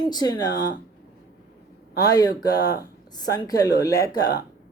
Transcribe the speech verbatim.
ఇచ్చిన ఆ యొక్క సంఖ్యలో లేక